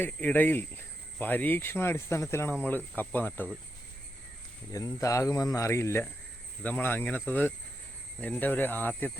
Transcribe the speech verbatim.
ഇടയിൽ പരീക്ഷണാടിസ്ഥാനത്തിലാണ് നമ്മൾ കപ്പ നട്ടത്. എന്താകുമെന്നറിയില്ല. ഇത് നമ്മൾ അങ്ങനത്തത് എൻ്റെ ഒരു ആദ്യത്തെ